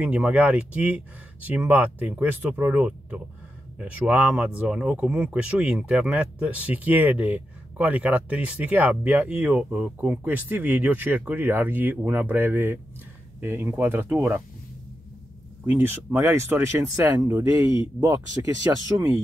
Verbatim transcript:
Quindi magari chi si imbatte in questo prodotto eh, su Amazon o comunque su internet si chiede quali caratteristiche abbia. Io eh, con questi video cerco di dargli una breve eh, inquadratura, quindi magari sto recensendo dei box che si assomigliano